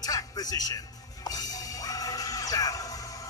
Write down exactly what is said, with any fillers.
Attack position. Battle.